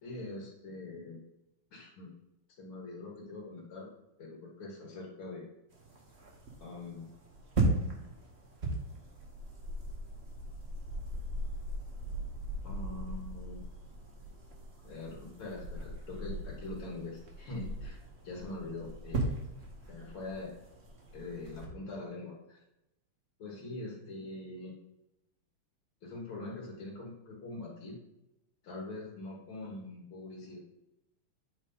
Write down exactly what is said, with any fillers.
Sí, este, se me olvidó lo que te iba a comentar, pero creo que es acerca de, am, am, a ver, espera, espera, creo que aquí lo tengo, ¿ves? Ya se me olvidó, eh, se me fue eh, la punta de la lengua. Pues sí, este, es un problema que se tiene como que combatir, tal vez no con publicidad.